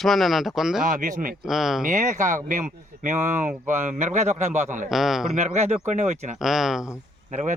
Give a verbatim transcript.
భీష్మనేనంట కొంద భీష్మే నేనే మేము మేము మిరపకాయ దొక్కడానికి పోతాం ఇప్పుడు మిరపకాయ దొక్కండి వచ్చిన మిరపకాయ